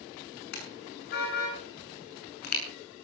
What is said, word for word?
(no speech)